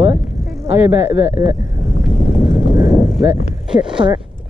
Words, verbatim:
What? Okay, bet, bet, bet. Bet. Here, Hunter.